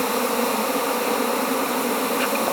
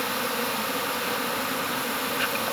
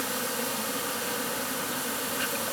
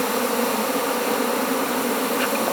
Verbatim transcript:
(no speech)